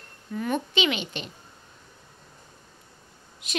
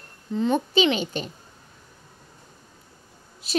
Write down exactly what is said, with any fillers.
मुक्ती मिळते.